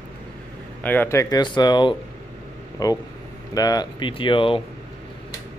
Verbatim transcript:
I gotta take this out. Oh, that P T O